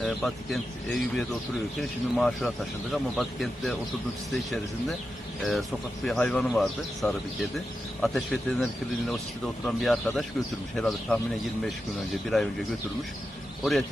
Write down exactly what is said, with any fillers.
E, Batıkent Eyyubiye'de oturuyorken şimdi Maşur'a taşındık ama Batıkent'te oturduğum site içerisinde e, sokak bir hayvanı vardı, sarı bir kedi. Ateş Veteriner Kliniğine o sitede oturan bir arkadaş götürmüş. Herhalde tahminen yirmi beş gün önce, bir ay önce götürmüş. Oraya